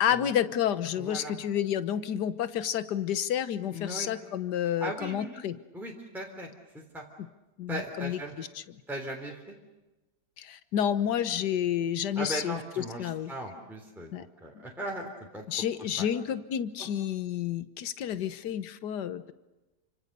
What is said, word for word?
Ah oui, d'accord, je vois ce que Voilà. tu veux dire. Donc ils vont pas faire ça comme dessert, ils vont faire ça Moui. comme, heu, Ah oui, comme oui, oui. entrée? Oui, tout à fait, c'est ça. Tu Mmh, as tu comme as les jamais quiches, ouais. tu as jamais fait? Non, moi j'ai jamais Ah bah essayé non, tu fait manges ça, oui. ça en plus, heu, Ouais. donc heu, c'est pas trop, J'ai trop ça. j'ai une copine qui qu'est-ce qu'elle avait fait une fois, heu?